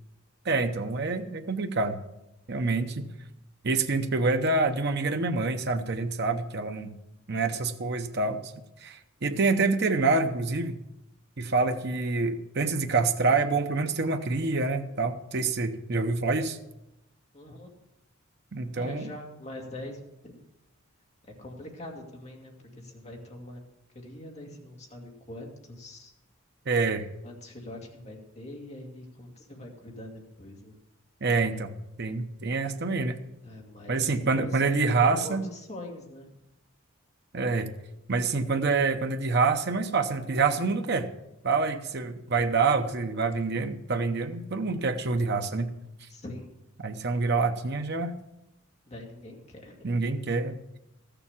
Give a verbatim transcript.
É, então, é, é complicado. Realmente. Esse que a gente pegou é da, de uma amiga da minha mãe, sabe? Então a gente sabe que ela não, não era essas coisas e tal, sabe? E tem até veterinário, inclusive, que fala que antes de castrar é bom pelo menos ter uma cria, né? Tal. Não sei se você já ouviu falar isso. Uhum. É, Então, já, mas daí é complicado também, né? Porque você vai ter uma cria, daí você não sabe quantos, é, quantos filhotes que vai ter, e aí como que você vai cuidar depois, né? é, então, tem, tem essa também, né? É, Mas assim, mas quando, quando é de pensando em raça, condições, né? é, mas assim, quando é, quando é de raça é mais fácil, né? Porque de raça todo mundo quer. Fala aí que você vai dar, o que você vai vender, tá vendendo, todo mundo quer cachorro de raça, né? Sim, Aí se é um vira-latinha, já daí ninguém quer. ninguém quer.